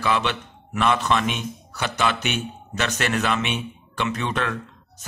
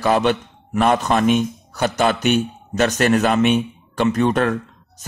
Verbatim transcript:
काबत, नात खानी, खत्ताती, दरस निज़ामी, कंप्यूटर